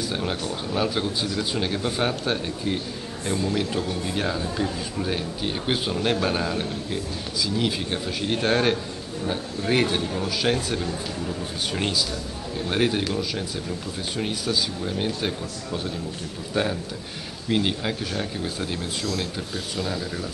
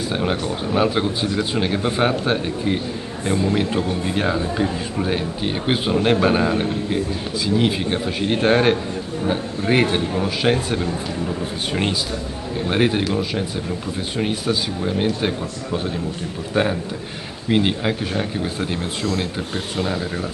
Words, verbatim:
Questa è una cosa. Un'altra considerazione che va fatta è che è un momento conviviale per gli studenti e questo non è banale perché significa facilitare una rete di conoscenze per un futuro professionista. E una rete di conoscenze per un professionista sicuramente è qualcosa di molto importante, quindi anche c'è anche questa dimensione interpersonale relazionale.